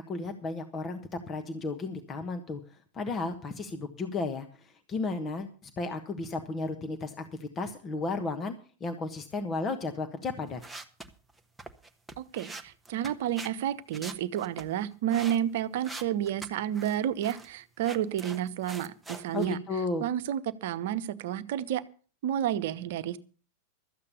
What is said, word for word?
Aku lihat banyak orang tetap rajin jogging di taman tuh, padahal pasti sibuk juga ya. Gimana supaya aku bisa punya rutinitas aktivitas luar ruangan yang konsisten walau jadwal kerja padat? Oke, cara paling efektif itu adalah menempelkan kebiasaan baru ya ke rutinitas lama. Oh Misalnya, gitu. langsung ke taman setelah kerja. Mulai deh dari